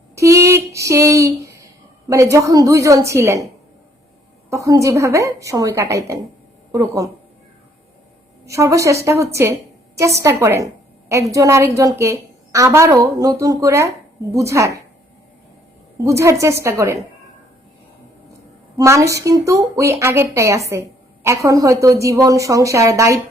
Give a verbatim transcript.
ঠিক সেই মানে যখন দুইজন ছিলেন তখন যেভাবে সময় কাটাইতেন ওরকম। সর্বশেষটা হচ্ছে চেষ্টা করেন একজন আরেকজনকে আবারও নতুন করে বুঝার বুঝার চেষ্টা করেন। মানুষ কিন্তু ওই আগেরটাই আছে, এখন হয়তো জীবন সংসার দায়িত্ব